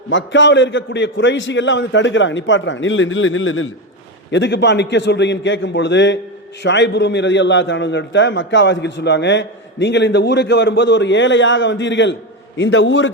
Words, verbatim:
மக்காவில் இருக்கக்கூடிய குறைஷிகள்லாம் வந்து தடுக்கிறாங்க, நிப்பாட்டுறாங்க. நில்லு நில்லு நில்லு நில்லு எதுக்குப்பா நிற்க சொல்றீங்கன்னு கேட்கும் பொழுது ஷுஐப் ரூமி ரலியல்லாஹு தஆலாங்கிட்ட மக்காவாசிகள் சொல்லுவாங்க, நீங்கள் இந்த ஊருக்கு வரும்போது ஒரு ஏழையாக வந்தீர்கள், இந்த ஊருக்கு